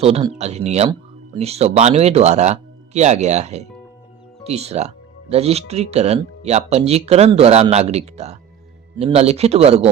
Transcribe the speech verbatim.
संशोधन अधिनियम उन्नीस सौ बानवे द्वारा किया गया है। तीसरा, रजिस्ट्रीकरण या पंजीकरण द्वारा नागरिकता। निम्नलिखित वर्गों